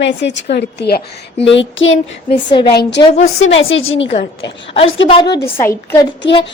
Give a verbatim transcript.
message करती है, लेकिन मिस्टर बैंक जो है वो उससे मैसेज ही नहीं करते और उसके बाद वो डिसाइड करती है